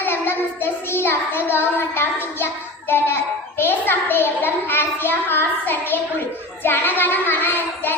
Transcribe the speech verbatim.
emblem is the seal of the government of India. The base of the emblem has a horse and a bull. Jana Gana Mana